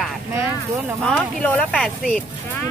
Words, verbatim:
บาทแม่รวมแล้วมั้งกิโลละแปดสิบ